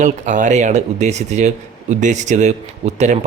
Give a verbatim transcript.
നിങ്ങൾ ആരെയാണ് ഉദ്ദേശിച്ചത് ഉദ്ദേശിച്ചത് ഉത്തരം